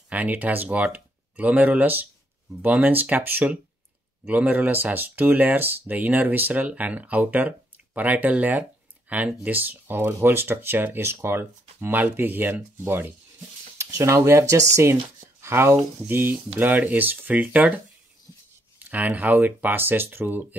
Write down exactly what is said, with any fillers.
and it has got glomerulus, Bowman's capsule. Glomerulus has two layers, the inner visceral and outer parietal layer, and this whole, whole structure is called Malpighian body. So now we have just seen how the blood is filtered and how it passes through